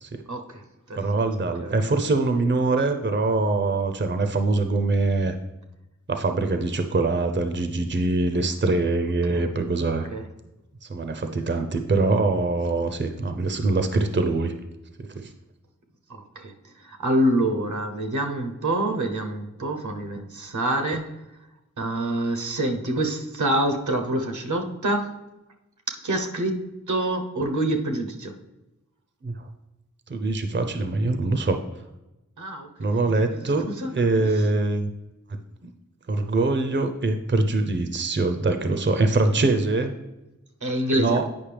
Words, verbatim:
Sì. Ok, però perfetto. dal- è forse uno minore, però cioè, non è famosa come la fabbrica di cioccolata, il G G G, le Ok, streghe, poi cos'è? ok. Insomma, ne ha fatti tanti, però sì, no, l'ha scritto lui. Sì, sì. Ok, allora vediamo un po', vediamo un po', fammi pensare. Eh, senti, quest'altra pure facilotta. Chi ha scritto Orgoglio e Pregiudizio? No. Tu dici facile, ma io non lo so. Ah, ok, Non l'ho letto. scusa. E... Orgoglio e pregiudizio, dai che lo so. È in francese? È inglese. No,